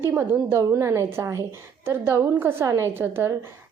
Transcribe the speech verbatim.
मधून दळून आणायचं आहे. तर दळून कसं आणायचं, तर